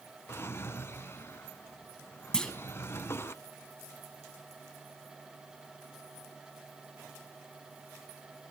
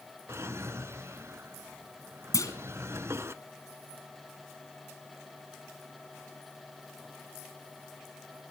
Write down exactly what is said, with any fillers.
(no speech)